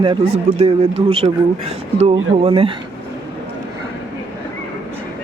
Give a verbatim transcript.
Не розбудили, дуже довго вони